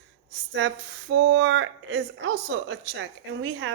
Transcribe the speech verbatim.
Step four is also a check, and we have